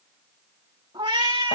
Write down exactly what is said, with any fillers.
(no speech)